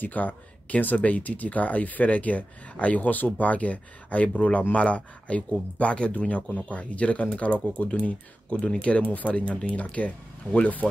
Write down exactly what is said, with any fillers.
tika kensa be ititika ay fereke ay hoso bage ay brola mala ay ko bage drunya kono kwa ijere kan kala ko ko doni ko doni kere mo fare nya doni la ke wole fo